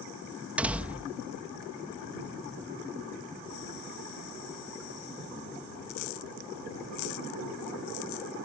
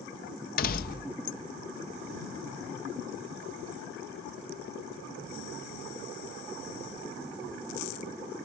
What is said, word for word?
(no speech)